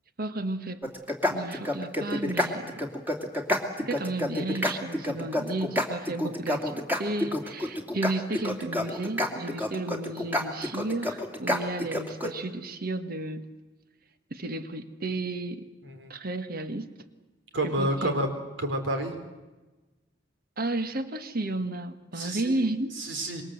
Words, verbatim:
C'est pas vraiment fait pour. Ouais, faut qu'il y a pas de tu sais, comme on dit, les chants, c'est pas né c'est pas fait pour créativité et rester quelques volets et rester le volet de cire, où il y a les statues de cire de de célébrités Mhm. très réalistes qui Comme, euh, comme, reprennent. à, comme à Paris? Ah, je sais pas s'il y en a à Si, Paris. si, si.